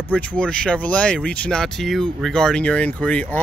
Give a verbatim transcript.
Bridgewater Chevrolet reaching out to you regarding your inquiry on